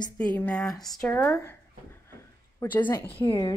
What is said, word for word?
The master, which isn't huge.